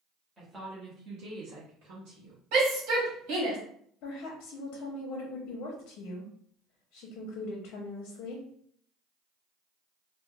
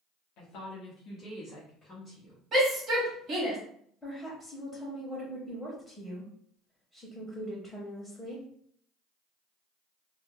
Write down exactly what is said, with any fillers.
I thought in a few days I could come to you. Mister Penis! Perhaps you will tell me what it would be worth to you, she concluded tremulously.